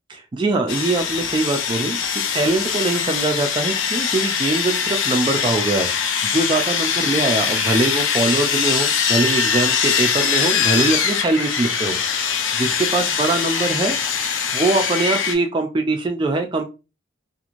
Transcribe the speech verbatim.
जी हाँ, ये आपने सही बात बोली कि टैलेंट को नहीं समझा जाता है क्यों? क्योंकि गेम जब सिर्फ़ नंबर का हो गया है। जो ज़्यादा नंबर ले आया, अब भले वो फॉलोअर्स में हो, भले ही एग्ज़ाम्स के पेपर में हो, भले ही अपनी सैलरी स्लिप पे हो। जिसके पास बड़ा नंबर है, वो अपने आप ये कॉम्पिटिशन जो है कम